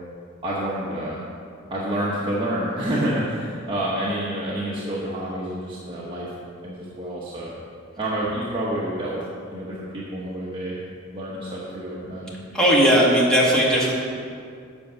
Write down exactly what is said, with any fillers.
I've learned, uh, I've learned to learn. Uh, any, you know, any new skills and hobbies or just, uh, life things as well, so, I don't know, you've probably dealt with, you know, different people and the way they learn and stuff too, I would imagine. Oh yeah, I mean definitely different